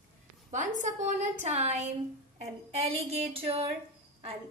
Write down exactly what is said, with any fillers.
Once upon a time, an alligator, an